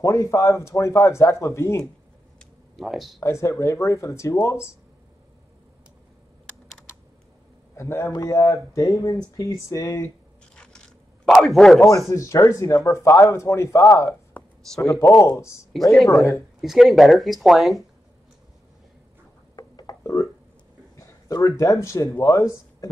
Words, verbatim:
twenty-five of twenty-five, Zach LaVine. Nice. Nice hit Ravery for the T-Wolves. And then we have Damon's P C. Bobby Portis. Oh, it's his jersey number, five of twenty-five. Sweet. For the Bulls. He's Ravery. getting better. He's getting better. He's playing. The, re the redemption was...